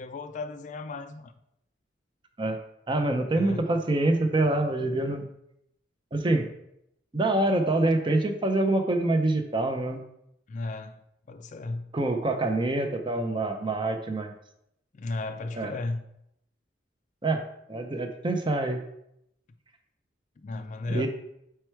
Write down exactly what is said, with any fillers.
Eu vou voltar a desenhar mais, mano. É. Ah, mas não tem muita paciência, sei lá, hoje em dia não... Assim, da hora tal, de repente fazer alguma coisa mais digital, né? É, pode ser. Com, com a caneta, tal, uma, uma arte mais. É, pode É, crer. é, é, de é de pensar aí. É, maneiro. E